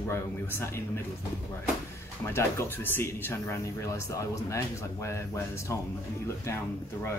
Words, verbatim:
row, and we were sat in the middle of the middle row. And my dad got to his seat and he turned around and he realised that I wasn't there. He was like, where, where's Tom? And he looked down the row